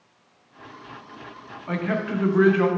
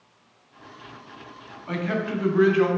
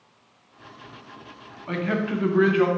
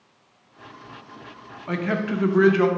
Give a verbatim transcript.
I kept to the bridge all